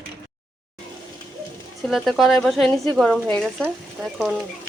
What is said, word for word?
চুলাতে কড়াই বসাই নিয়েছি, গরম হয়ে গেছে। তো এখন